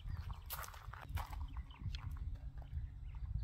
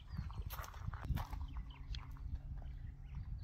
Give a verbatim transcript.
(no speech)